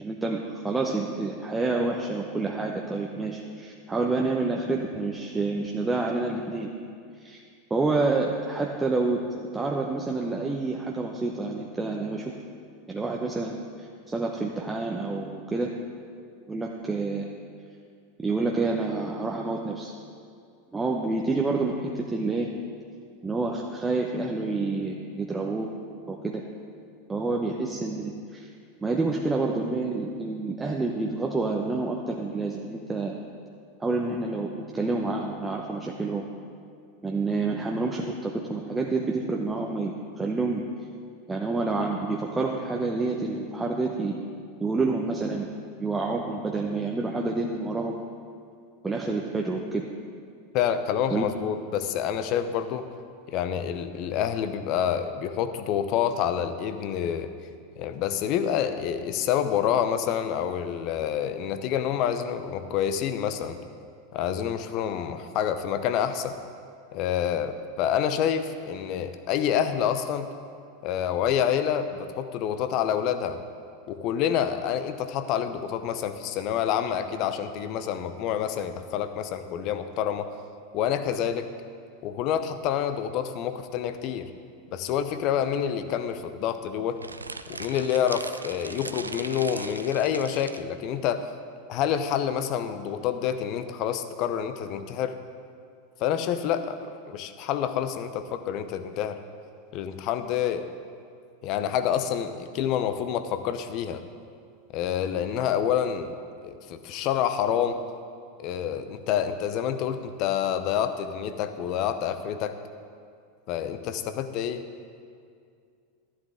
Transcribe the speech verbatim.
يعني أنت م خلاص ال الحياة وحشة وكل حاجة، طيب ماشي، نحاول بقى نعمل لآخرتنا، مش مش نضيّع علينا الاتنين. فهو حتى لو ات اتعرّض مثلًا لأي حاجة بسيطة، يعني أنت أنا باشوف لو واحد مثلًا سقط في امتحان أو كده، يقول لك يقول لك إيه، أنا هاروح أموّت نفسي. ما هو بتيجي برضه من حتّة الإيه، إن هو خ خايف أهله ي يضربوه أو كده، فهو بيحس إن ما هي دي مشكلة برضه، إن ال الأهل بيضغطوا على أبنائهم أكتر من اللازم، إن أنت حاول إن إحنا لو نتكلّموا معاهم، نعرفوا مشاكلهم، ما ن ما نحمّلهمش فوق طاقتهم، الحاجات ديّة بتفرق معاهم، ي تخلّيهم يعني هُم لو عم بيفكّروا في الحاجة ديّة الانتحار ديّة ي يقولوا لهم مثلًا، يوعّوهم بدل ما يعملوا حاجة ديّة من وراهم وفي الآخر يتفاجئوا بكده. فعلا كلامك وال مظبوط، بس انا شايف برضو يعني ال- الاهل بيبقى بيحطوا ضغوطات على الابن، بس بيبقى السبب وراها مثلا او ال- النتيجة ان هم عايزينهم يبقوا كويسين مثلا، عايزينهم يشوفوا حاجة في مكان احسن. آه، فانا شايف ان اي اهل اصلا آه، او اي عيلة بتحط ضغوطات على اولادها، وكلنا يعني انت اتحط عليك ضغوطات مثلا في الثانويه العامه اكيد عشان تجيب مثلا مجموع مثلا يدخلك مثلا كليه محترمه، وانا كذلك، وكلنا اتحط علينا ضغوطات في مواقف تانية كتير. بس هو الفكره بقى مين اللي يكمل في الضغط دوت، ومين اللي يعرف آه، يخرج منه من غير اي مشاكل. لكن انت هل الحل مثلا من الضغوطات ديت ان انت خلاص تقرر ان انت تنتحر؟ فانا شايف لا، مش الحل خالص ان انت تفكر ان انت تنتحر. الانتحار ده يعني حاجه اصلا كلمه المفروض ما تفكرش فيها، آه، لانها اولا في في الشرع حرام. آه، انت انت زي ما انت قلت، انت ضيعت دنيتك وضيعت اخرتك، فانت استفدت ايه؟